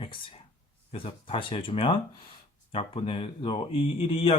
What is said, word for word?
x야. 그래서 다시 해주면 약분의 이 일이